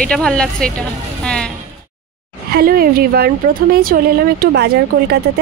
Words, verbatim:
এটা ভালো লাগছে এটা। হ্যাঁ হ্যালো এভরিওয়ান, প্রথমেই চলে এলাম একটু বাজার কলকাতাতে।